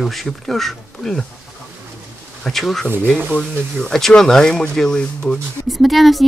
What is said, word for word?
Ущипнешь, больно. А чего ж он ей больно делает? А чего она ему делает больно? Несмотря на все